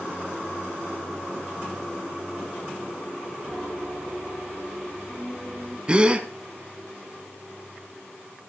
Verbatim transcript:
(no speech)